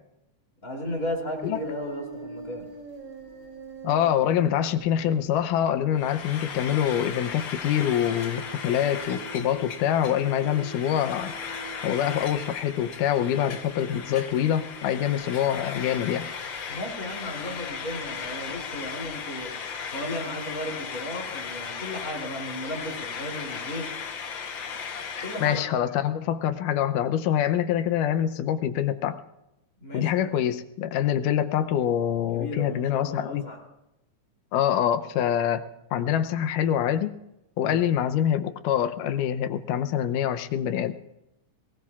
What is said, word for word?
عايزين نجهز حاجة كتير الأول أصلا في المكان. اه والراجل متعشم فينا خير بصراحه، قال لنا انا عارف ان انتوا بتعملوا ايفنتات كتير وحفلات وخطوبات وبتاع، وقال لي انا عايز اعمل اسبوع. هو بقى في اول فرحته وبتاع، وجي بعد فتره انتظار طويله، عايز يعمل اسبوع جامد يعني. ماشي يا عم، هنظبط الدنيا. يعني بص، يعني انتوا طالما انا عايز اغير الانطباع، كل حاجة بقى من الملابس والحاجات اللي في البيت، كل حاجة. ماشي خلاص، تعالى نفكر في حاجه واحده. بص هو هيعملها كده كده، هيعمل اسبوع في الفيلا بتاعته، ودي ماشي. حاجه كويسه لان الفيلا بتاعته كبيرة فيها جنينه واسعه قوي. وواسعة. اه اه فعندنا مساحه حلوه عادي. وقال لي المعازيم هيبقوا كتار، قال لي هيبقوا بتاع مثلا مية وعشرين بني ادم.